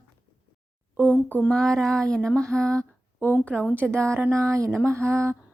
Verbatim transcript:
ఓం కుమారాయ నమః. ఓం క్రౌంచధారణాయ నమః.